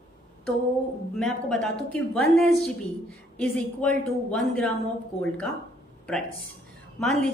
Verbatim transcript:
तो मैं आपको बता दूं कि one S G B is equal to one gram of gold का प्राइस। मान लीजिए